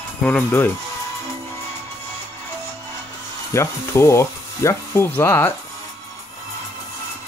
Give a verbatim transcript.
What I'm doing. You have to talk. You have to prove that.